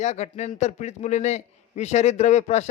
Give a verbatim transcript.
या घटनेनंतर पीडित मुलीने विषारी द्रव्य प्राशन